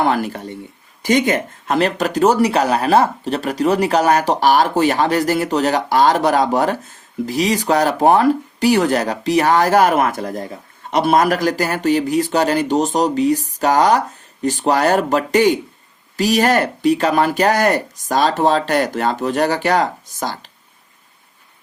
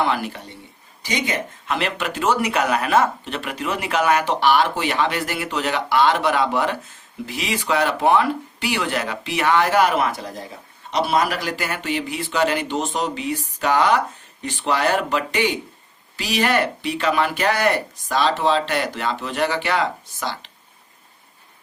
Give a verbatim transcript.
मान निकालेंगे, ठीक है। हमें प्रतिरोध निकालना है ना, तो जब प्रतिरोध निकालना है तो आर को यहां भेज देंगे तो हो जाएगा आर बराबर वी स्क्वायर अपॉन पी हो जाएगा, पी यहां आएगा आर वहां चला जाएगा। अब मान रख लेते हैं तो ये वी स्क्वायर यानी दो सौ बीस का स्क्वायर बटे पी है, पी का मान क्या है साठ वाट है, तो यहाँ पे हो जाएगा क्या साठ।